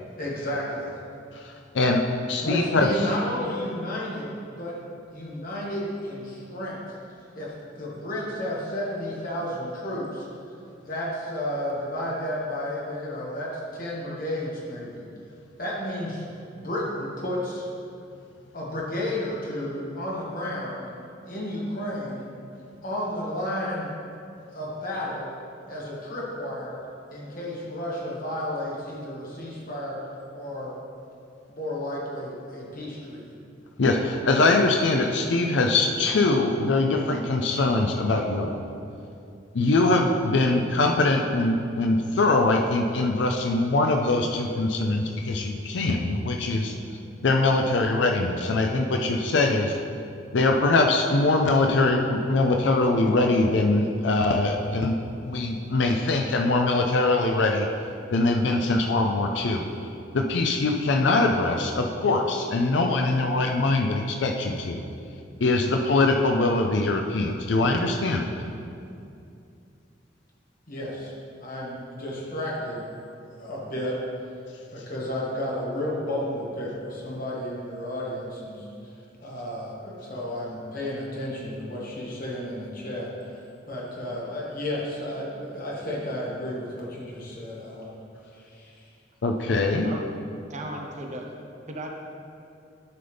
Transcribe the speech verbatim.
Exactly. And Steve has not only united, but united in strength. If the Brits have seventy thousand troops, that's uh, divide that by, you know, that's ten brigades maybe. That means Britain puts a brigade or two on the ground in Ukraine on the line of battle as a tripwire in case Russia violates either a ceasefire or more likely a peace treaty. Yes, as I understand it, Steve has two very different concerns about Europe. You have been competent and, and thorough, I think, in addressing one of those two concerns because you can, which is their military readiness. And I think what you've said is they are perhaps more military, militarily ready than, uh, than we may think, and more militarily ready than they've been since World War Two. The piece you cannot address, of course, and no one in their right mind would expect you to, is the political will of the Europeans. Do I understand? Yes, I'm distracted a bit because I've got a real bone to pick with somebody in your audience, uh, so I'm paying attention to what she's saying in the chat. But uh, yes, I, I think I agree with what you just said. Okay. Alan, could, uh, could I